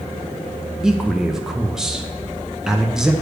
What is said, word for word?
Equally, of course, Alexander